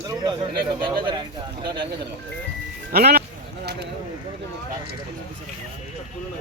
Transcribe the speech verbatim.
అన్న